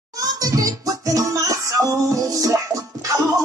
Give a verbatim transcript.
The deep within my soul said, oh.